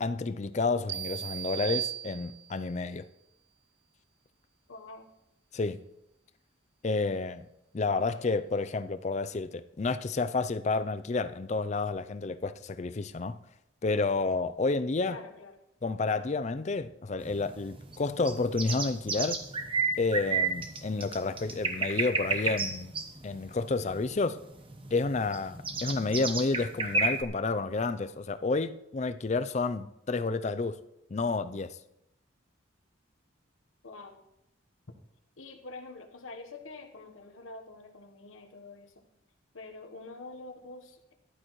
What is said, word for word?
han triplicado sus ingresos en dólares en año y medio. Wow. Sí. Eh, la verdad es que, por ejemplo, por decirte, no es que sea fácil pagar un alquiler, en todos lados a la gente le cuesta sacrificio, ¿no? Pero hoy en día, Claro, claro. comparativamente, o sea, el, el costo de oportunidad de un alquiler, eh, en lo que respecta, medido por ahí en, en el costo de servicios, es una, es una medida muy descomunal comparado con lo que era antes. O sea, hoy un alquiler son tres boletas de luz, no diez. Wow. Y por ejemplo, o sea, yo sé que como que ha mejorado toda la economía y todo eso, pero uno de los